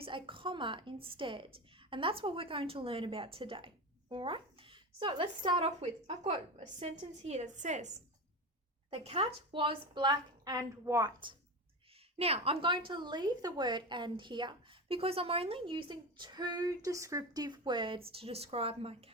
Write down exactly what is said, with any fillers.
a comma instead. And that's what we're going to learn about today. All right. So let's start off with, I've got a sentence here that says, the cat was black and white. Now, I'm going to leave the word and here because I'm only using two descriptive words to describe my cat.